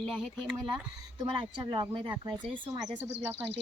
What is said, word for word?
हे मला तुम्हाला आजच्या ब्लॉगमध्ये दाखवायचं आहे. सो माझ्यासोबत ब्लॉग कंटिन्यू